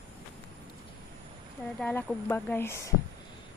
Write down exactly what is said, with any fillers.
Dala-dala kog ba guys.